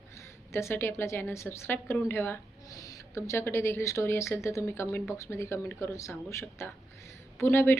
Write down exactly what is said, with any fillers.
त्यासाठी आपला channel subscribe करून ठेवा। तुमच्याकडे देखील स्टोरी असेल तर तुम्ही कमेंट बॉक्समध्ये कमेंट करून सांगू शकता। पुन्हा भेट